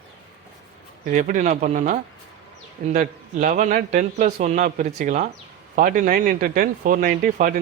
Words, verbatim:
இது எப்படி நான் பண்ணேன்னா, இந்த லெவனை டென் ப்ளஸ் ஒன்னாக பிரிச்சுக்கலாம். Forty nine into ten four ninety, forty